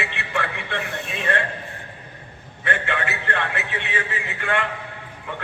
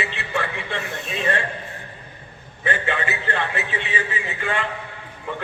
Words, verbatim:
की परमिशन नहीं है। मैं गाड़ी से आने के लिए भी निकला,